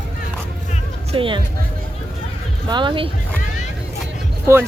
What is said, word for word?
ชื่อยังบอกมาพี่พูน